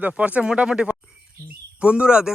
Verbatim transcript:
ফর্সে মোটামুটি বন্ধুরা